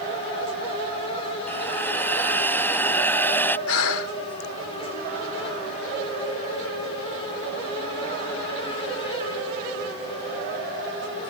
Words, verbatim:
(no speech)